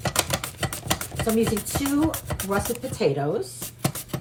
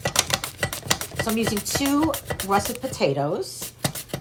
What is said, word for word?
So I'm using two russet potatoes.